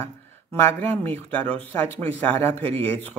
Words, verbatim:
მაგრამ მიხვდა, რომ საჭმლის არაფერი ეწყო